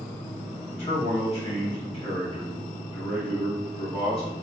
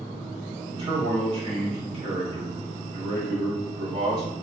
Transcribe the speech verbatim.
turmoil changed character. The regular bravado